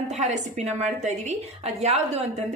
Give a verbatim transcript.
ಅಂತಹ ರೆಸಿಪಿನ ಮಾಡ್ತಾ ಇದೀವಿ. ಅದು ಯಾವುದು ಅಂತಂದ್ರೆ